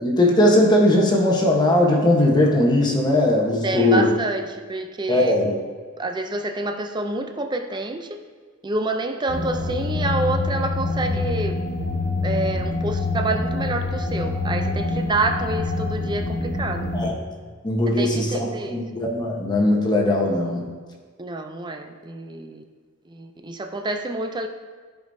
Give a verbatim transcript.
E tem que ter essa inteligência emocional de conviver com isso, né? Os, Tem o, bastante, porque é, às vezes você tem uma pessoa muito competente e uma nem tanto assim, e a outra ela consegue é, um posto de trabalho muito melhor do que o seu. Aí você tem que lidar com isso todo dia, é complicado. Você engolir tem que esse sapo entender isso. não é não é muito legal, não. Não, não é. E, e isso acontece muito ali.